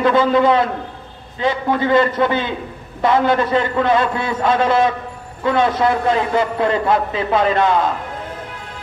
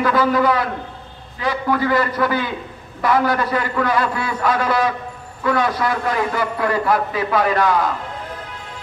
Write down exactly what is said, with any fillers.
বন্ধুগণ, শেখ মুজিবের ছবি বাংলাদেশের কোন অফিস আদালত কোন সরকারি দপ্তরে থাকতে পারে না।